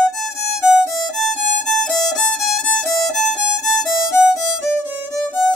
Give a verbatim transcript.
(no speech)